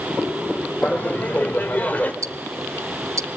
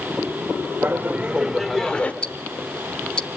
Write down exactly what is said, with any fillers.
(no speech)